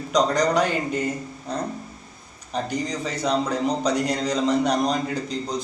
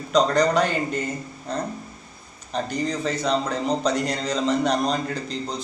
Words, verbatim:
Gift ఒకటే కూడా ఏంటి? ఆ టీవీ ఫైవ్ సాంబడేమో పదిహేను వేల మంది అన్వాంటెడ్ పీపుల్స్